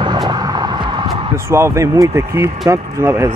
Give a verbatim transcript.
O pessoal vem muito aqui, tanto de Nova